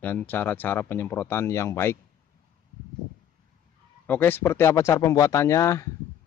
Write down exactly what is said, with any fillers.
dan cara-cara penyemprotan yang baik. Oke, seperti apa cara pembuatannya?